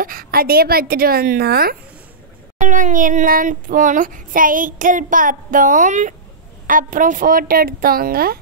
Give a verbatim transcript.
அதே பார்த்துட்டு வந்தான். வாங்கியிருந்தான்னு போனோம், சைக்கிள் பார்த்தோம், அப்புறம் ஃபோட்டோ எடுத்தோங்க.